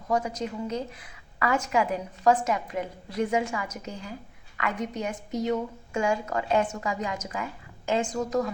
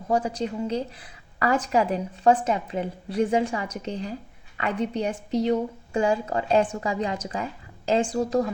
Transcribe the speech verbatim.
बहुत अच्छे होंगे। आज का दिन फर्स्ट अप्रैल, रिजल्ट्स आ चुके हैं। आई B P S, P O, clerk और एस ओ का भी आ चुका है। एस ओ तो हम